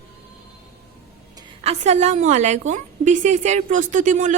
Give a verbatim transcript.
আসসালামু আলাইকুম। বিসিএস এর প্রস্তুতিমূলক